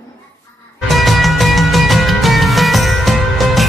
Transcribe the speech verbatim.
(no speech)